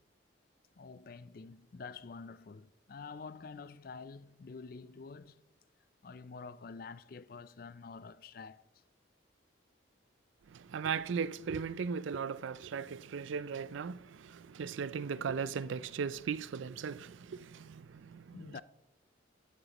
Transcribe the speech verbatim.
Oh, painting. That's wonderful. Uh, what kind of style do you lean towards? Are you more of a landscape person or abstract? I'm actually experimenting with a lot of abstract expression right now, just letting the colors and textures speak for themselves. That,